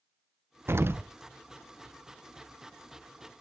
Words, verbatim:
(no speech)